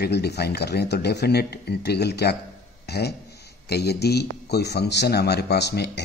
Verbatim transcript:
Integral define कर रहे हैं। तो डेफिनेट इंटीग्रल क्या है कि यदि कोई फंक्शन हमारे पास में